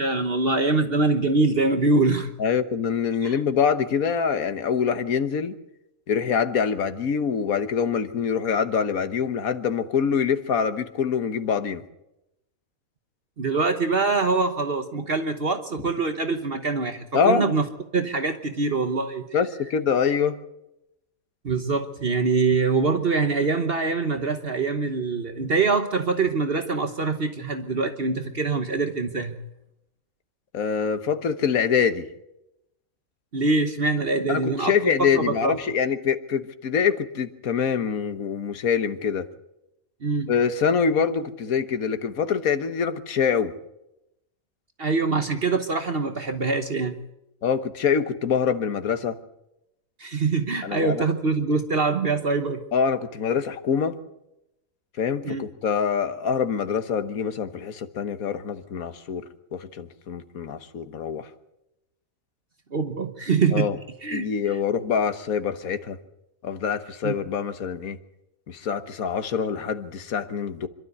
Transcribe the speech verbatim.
فعلا والله ايام الزمان الجميل زي ما بيقولوا. ايوه كنا ن- نلم بعض كده، يعني اول واحد ينزل يروح يعدي على اللي بعديه، وبعد كده هما الاتنين يروحوا يعدوا على اللي بعديهم لحد اما كله يلف على بيوت كله ونجيب بعضينا. دلوقتي بقى هو خلاص مكالمة واتس وكله يتقابل في مكان واحد، فكنا اه بنفتقد حاجات كتير والله. بس كده ايوه. بالظبط يعني، وبرضه يعني ايام بقى ايام المدرسة، ايام ال... انت ايه اكتر فترة مدرسة مأثرة فيك لحد دلوقتي وانت فاكرها ومش قادر تنساها؟ آه فترة الاعدادي. ليه اشمعنى انا الاعدادي؟ كنت لان شايف اكتر فترة اعدادي معرفش، بكرهها. يعني في في في ابتدائي كنت تمام ومسالم كده. امم. في ثانوي برضو كنت زي كده، لكن فترة اعدادي دي انا كنت شقي قوي. ايوه، ما عشان كده بصراحة انا ما بحبهاش يعني. اه كنت شقي وكنت بهرب من المدرسة. انا ايوه، انا بتاخد فلوس الدروس تلعب بيها سايبر. اه انا كنت في مدرسة حكومة، فاهم؟ فكنت آه، اهرب من المدرسة، تيجي مثلا في الحصة التانية كده اروح نطت من على السور، واخد شنطتي ونطت من على السور مروح. اوبا. اه يجي واروح بقى على السايبر ساعتها، افضل قاعد في السايبر بقى مثلا ايه، من الساعة تسعة عشرة لحد الساعة اتنين الظهر.